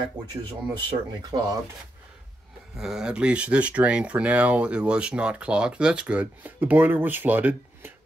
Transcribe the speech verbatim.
which is almost certainly clogged. Uh, at least this drain for now, it was not clogged. That's good. The boiler was flooded.